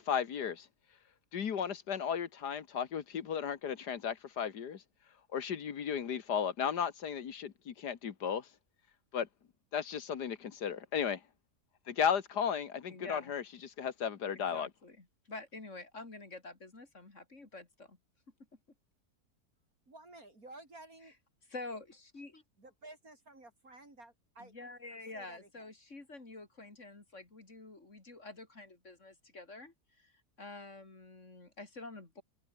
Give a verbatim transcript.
five years. Do you want to spend all your time talking with people that aren't going to transact for five years? Or should you be doing lead follow-up? Now, I'm not saying that you should, you can't do both, but that's just something to consider. Anyway, the gal that's calling, I think good yeah. on her. She just has to have a better dialogue. Exactly. But anyway, I'm going to get that business. I'm happy, but still. One minute. You're getting so she the business from your friend that I Yeah, yeah, yeah. So she's a new acquaintance. Like we do we do other kind of business together. Um I sit on a board